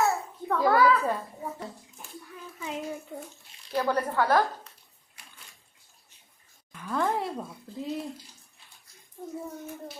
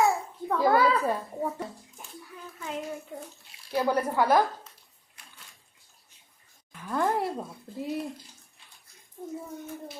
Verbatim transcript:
কে বলেছে কে বলেছে ভালো? হায় বাপরে।